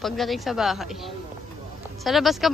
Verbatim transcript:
Pagdating sa bahay. Sa labas ka